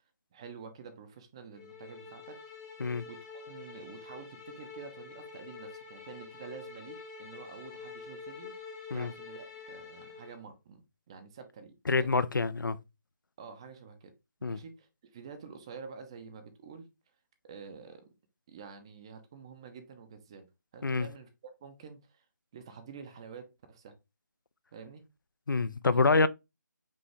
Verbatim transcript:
حلوة كده professional للمنتجات بتاعتك، إمم. وتكون وتحاول تبتكر كده طريقة في تقديم نَفْسك، يعني تعمل كده لازمة ليك إن هو أول ما حد يشوف الفيديو إمم. يعرف إن ده آآ حاجة م م يعني ثابتة ليك، زي trademark فيديوهات يعني آه. آه، حاجة شبه كده إمم. ماشي، الفيديوهات القصيّرة بقى زي ما بتقول آآ يعني هتكون مهمة جدًا وجذابة، فأنت إمم. تعمل فيديوهات ممكن لتحضير الحلويات نَفْسها، فاهمني؟ إمم، طَب رأيك